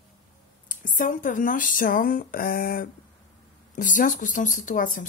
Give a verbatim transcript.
Z całą pewnością e, w związku z tą sytuacją,